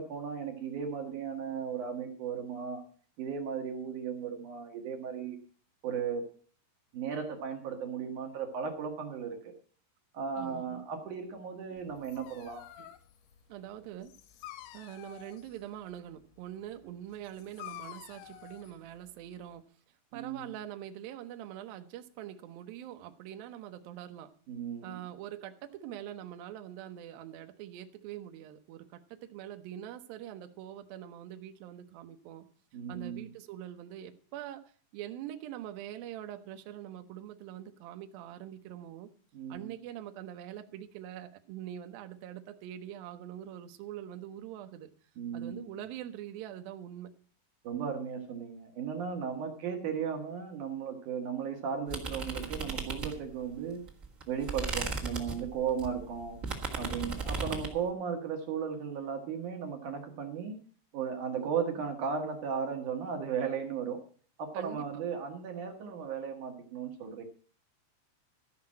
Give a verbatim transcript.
போனால் எனக்கு இதே மாதிரியான ஒரு அமைப்பு வருமா, இதே மாதிரி ஊதியம் வருமா, இதே மாதிரி ஒரு நேரத்தை பயன்படுத்த முடியுமான்ற பல குழப்பங்கள் இருக்கு. ஆ ஆமா. அப்படி இருக்கும்போது நம்ம என்ன பண்ணலாம்? அதாவது அ நம்ம ரெண்டு விதமா அணுகணும். ஒண்ணு உண்மையாலுமே நம்ம மனசாட்சிப்படி நம்ம வேலை செய்றோம். பரவால்ல ம். நம்ம இதிலயே வந்து நம்மனால அட்ஜஸ்ட் பண்ணிக்க முடியும் அப்டின்னா நம்ம அத தொடரலாம். ஆ ம். ஒரு கட்டத்துக்கு மேல நம்மனால வந்து அந்த அந்த இடத்த ஏத்துக்கவே முடியாது. ஒரு கட்டத்துக்கு மேல தினசரி அந்த கோவத்த நம்ம வந்து வீட்ல வந்து காமிப்போம். அந்த வீட்டு ம். சூழல் வந்து எப்ப என்னைக்கு நம்ம வேலையோட பிரஷர நம்ம குடும்பத்துல வந்து காமிக்க ஆரம்பிக்கிறோமோ, ம். அன்னைக்கே நமக்கு அந்த வேல பிடிக்கல. நீ வந்து அடுத்த இடத்த தேடியே ஆகணுங்கிற ஒரு சூழல் வந்து உருவாகுது. அது வந்து ம். உளவியல் ரீதியா அதுதான் உண்ம. ரொம்ப அருமையா சொன்னீங்க. என்னன்னா, நமக்கே தெரியாம நம்மளுக்கு நம்மளை சார்ந்து இருக்கிறவங்களுக்கு, நம்ம குடும்பத்துக்கு வந்து வெளிப்படுத்துறோம். நம்ம வந்து கோவமா இருக்கோம் அப்படின்னு. அப்ப நம்ம கோவமா இருக்கிற சூழல்கள் எல்லாத்தையுமே நம்ம கணக்கு பண்ணி, ஒரு அந்த கோவத்துக்கான காரணத்த ஆராய்ஞ்சோம்னா, அது வேலைன்னு வரும். அப்ப நம்ம கண்டிப்பா. வந்து அந்த நேரத்துல நம்ம வேலைய மாத்திக்கணும்னு சொல்றீங்க.